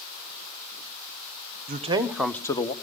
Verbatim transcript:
Zutang comes to the